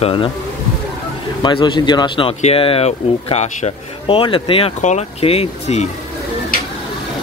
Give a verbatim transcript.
Mas hoje em dia eu não acho não, aqui é o caixa. Olha, tem a cola quente.